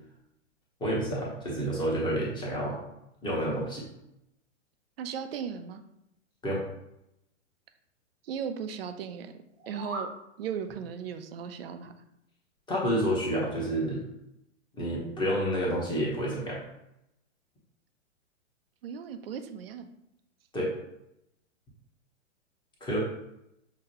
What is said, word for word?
我也不知道，就是有时候就会想要用那个东西，它需要电源吗？不用，又不需要电源，然后又有可能有时候需要它。它不是说需要，就是你不用那个东西也不会怎么样。不用也不会怎么样。对，可